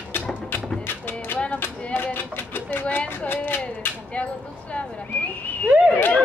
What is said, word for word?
Este, bueno, pues ya había dicho, yo soy Gwen, soy de, de Santiago Tuxtla, Veracruz.